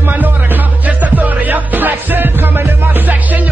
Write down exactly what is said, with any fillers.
minority, just a thought of ya. Flexing, coming in my section.